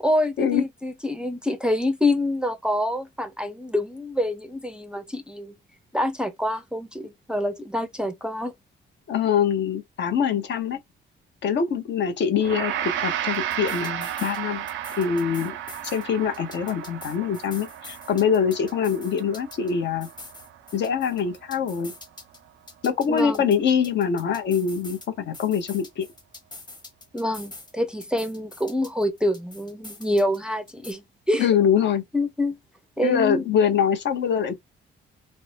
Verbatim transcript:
Ôi, thế thì Ừm. chị chị chị thấy phim nó có phản ánh đúng về những gì mà chị đã trải qua không chị? Hoặc là chị đang trải qua? Ờm, tám mươi phần trăm đấy. Cái lúc mà chị đi, ơ, thực tập trong bệnh viện, ờ, ba năm thì xem phim lại thấy khoảng tầm tám mươi phần trăm ấy. Còn bây giờ thì chị không làm bệnh viện nữa, chị, à, rẽ ra ngành khác rồi. Nó cũng có liên Vâng, quan đến y nhưng mà nó lại không phải là công việc trong bệnh viện. vâng, thế thì xem cũng hồi tưởng nhiều ha chị. Ừ, đúng rồi. Bây Thế giờ vừa nói xong bây giờ lại